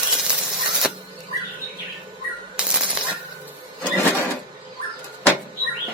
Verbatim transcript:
(no speech)